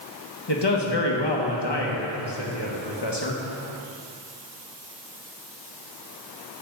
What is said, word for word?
It does very well on diagrams, said the other professor.